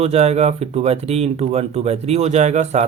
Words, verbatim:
हो जाएगा, फिर two by three into one two by three हो जाएगा, साथ